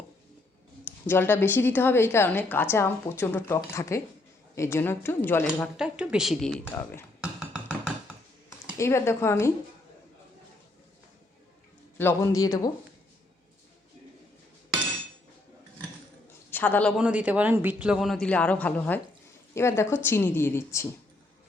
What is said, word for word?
জলটা বেশি দিতে হবে এই কারণে কাঁচা আম প্রচণ্ড টক থাকে, এর জন্য একটু জলের ভাগটা একটু বেশি দিয়ে দিতে হবে। এইবার দেখো আমি লবণ দিয়ে দেবো, সাদা লবণও দিতে পারেন, বিট লবণও দিলে আরও ভালো হয়। এবার দেখো চিনি দিয়ে দিচ্ছি,